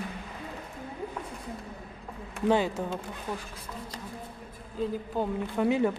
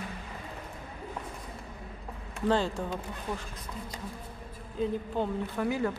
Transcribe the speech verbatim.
На этого похож, кстати. Я не помню фамилию.